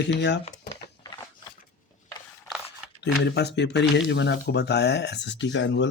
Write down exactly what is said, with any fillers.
देखेंगे आप। तो ये मेरे पास पेपर ही है जो मैंने आपको बताया है, एसएसटी का एनुअल